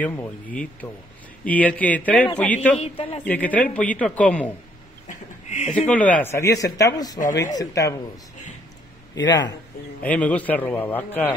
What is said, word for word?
Bien bonito. ¿Y el que trae el pollito? ¿Y el que trae el pollito a cómo? ¿Ese cómo lo das? ¿A diez centavos o a veinte centavos? Mira, a mí me gusta el robabaca.